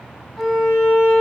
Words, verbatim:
(no speech)